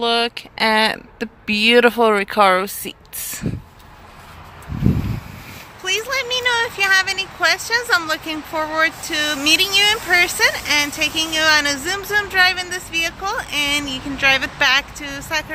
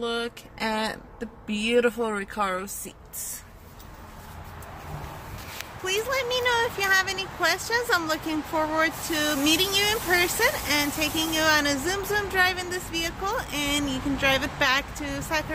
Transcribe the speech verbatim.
Look at the beautiful Recaro seats. Please let me know if you have any questions. I'm looking forward to meeting you in person and taking you on a Zoom Zoom drive in this vehicle, and you can drive it back to Sacramento.